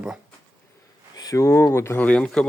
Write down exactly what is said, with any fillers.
Все, от глинка